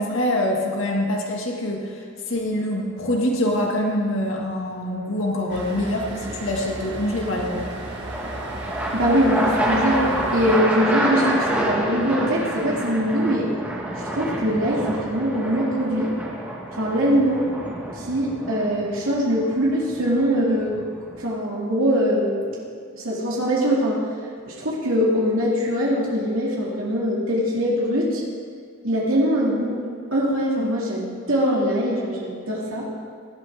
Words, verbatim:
Après, il euh, faut quand même pas se cacher que c'est le produit qui aura quand même euh, un goût encore meilleur si tu l'achètes congelé par exemple. Bah oui, on va faire ça. Et euh, je veux dire, que ça a beaucoup en tête, c'est vrai que c'est mon goût, mais je trouve que là, c'est vraiment le même produit, enfin l'aliment qui euh, change le plus selon, euh, enfin en gros, euh, sa transformation. Enfin, je trouve qu'au naturel, entre guillemets, enfin vraiment euh, tel qu'il est brut, il a tellement un goût incroyable. Enfin, moi j'adore l'ail, j'adore ça.